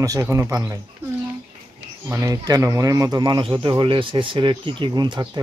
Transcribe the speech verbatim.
মানুষ এখনো পান নাই? মানে কেন? মনের মতো মানুষ হতে হলে সে ছেলের কি কি গুণ থাকতে